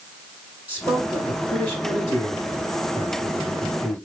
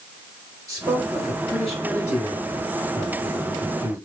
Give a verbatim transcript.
Sparta, a Polish military.